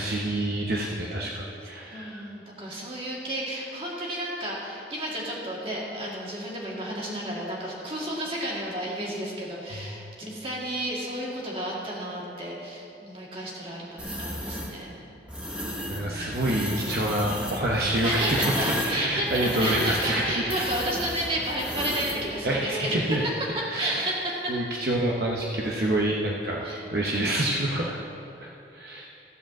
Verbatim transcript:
不思議ですね、確かに。うん、だからそういう系、本当になんか、今じゃちょっとね、あの自分でも今話しながら、なんか空想の世界のようなイメージですけど、実際にそういうことがあったなって思い返したらあります、ありますね。なんかすごい貴重なお話を聞いてくれてありがとうございます。なんか私の年齢バレない時ですごいですけど。貴重なお話聞けてすごいなんか嬉しいです。